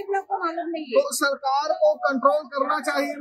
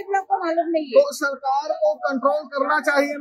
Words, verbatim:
को मालूम नहीं है, तो सरकार को कंट्रोल करना चाहिए।